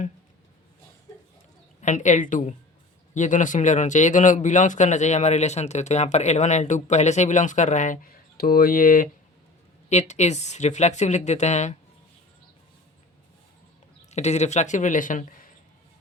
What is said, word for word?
And L two ये दोनों similar होने चाहिए, ये दोनों बिलोंग्स करना चाहिए हमारे रिलेशन से। तो यहाँ पर एल वन एल टू पहले से ही बिलोंग्स कर रहा है, तो ये इट इज़ रिफ्लेक्सिव लिख देते हैं, इट इज़ रिफ्लेक्सिव रिलेशन।